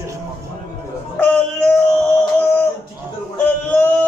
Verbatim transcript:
Allah